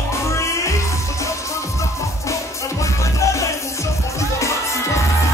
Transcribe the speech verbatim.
(no speech)